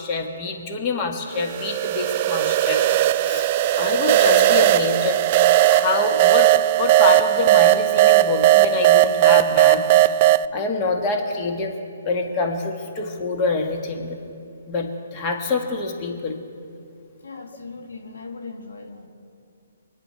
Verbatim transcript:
Chef, be it Junior Master Chef, be it the basic Master Chef, I would just be amazed at how what what part of their mind is even working that I don't have, man. I am not that creative when it comes to to food or anything. But hats off to those people. Yeah, absolutely. Even I would enjoy that.